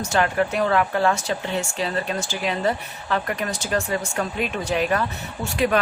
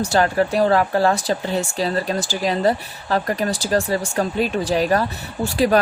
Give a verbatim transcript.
Start करते हैं और आपका लास्ट चैप्टर है इसके अंदर, केमिस्ट्री के अंदर आपका केमिस्ट्री का सिलेबस कंप्लीट हो जाएगा। उसके बाद